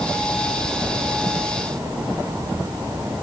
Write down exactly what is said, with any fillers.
(no speech)